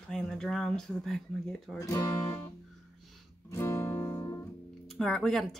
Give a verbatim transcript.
playing the drums for the back of my guitar too. Alright, we got a